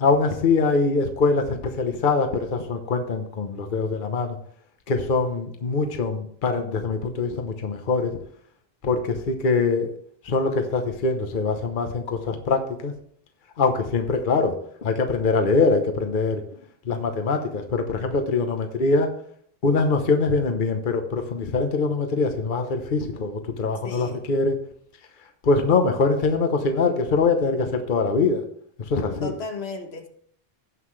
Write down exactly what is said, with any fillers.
Aún así hay escuelas especializadas, pero esas son, cuentan con los dedos de la mano, que son mucho, para, desde mi punto de vista, mucho mejores, porque sí que son lo que estás diciendo, se basan más en cosas prácticas, aunque siempre, claro, hay que aprender a leer, hay que aprender las matemáticas, pero por ejemplo trigonometría, unas nociones vienen bien, pero profundizar en trigonometría si no vas a hacer físico o tu trabajo no lo Sí, requiere, pues no, mejor enséñame a cocinar, que eso lo voy a tener que hacer toda la vida. Eso es así. totalmente.